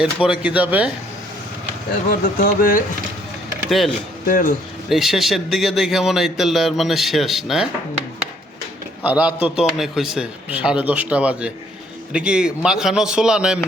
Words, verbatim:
এরপরে কি যাবে? এরপর দিতে হবে তেল। তেল এই শেষের দিকে দেখে মনে হয় তেলটা মানে শেষ না? আর রাতও তো অনেক হয়েছে, সাড়ে দশটা বাজে। এটা কি মাখানো ছোলা না?